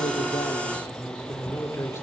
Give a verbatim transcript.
Soldier dies in the military